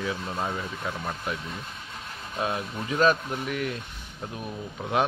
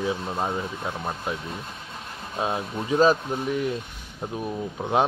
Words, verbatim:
ನಾವೇ ಅಧಿಕಾರ ಮಾಡ್ತಾ ಇದ್ದೀವಿ. ಗುಜರಾತ್ನಲ್ಲಿ ಅದು ಪ್ರಧಾನ